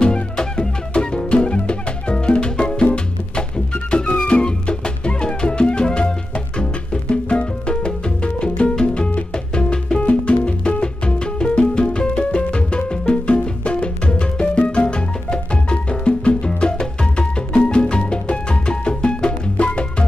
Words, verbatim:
(no speech)